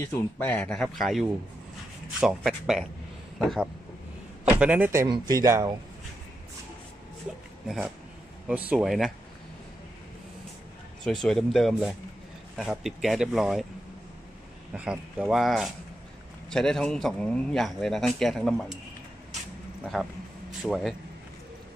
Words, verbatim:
ศูนย์แปดนะครับขายอยู่สองแปดแปดนะครับแต่ไฟแนนซ์ได้เต็มฟรีดาวนะครับรถสวยนะสวยๆเดิมๆเลยนะครับติดแก๊สเรียบร้อยนะครับแต่ว่าใช้ได้ทั้งสองอย่างเลยนะทั้งแก๊สทั้งน้ำมันนะครับสวย